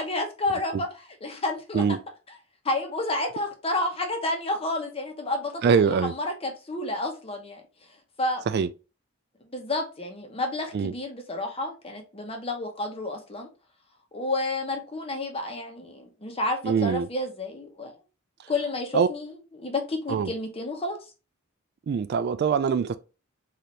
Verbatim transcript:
جهاز كهربا لحد ما إمم. هيبقوا ساعتها اخترعوا حاجة تانية خالص، يعني هتبقى البطاطس أيوه، أيوه. المحمّرة كبسولة أصلًا يعني. ف صحيح. بالضبط، يعني مبلغ إمم. كبير بصراحة، كانت بمبلغ وقدره أصلًا، ومركونة أهي بقى يعني مش عارفة أتصرّف إمم. فيها إزاي، وكل ما أو يشوفني يبكّتني آه. بكلمتين وخلاص. إمم، طب طبعًا أنا مت